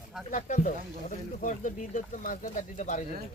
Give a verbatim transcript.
সাত লাখ টাকা দাও, ফটো দিতে মাছ দিতে বাড়ি